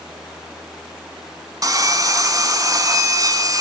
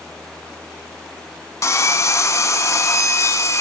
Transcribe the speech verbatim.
(no speech)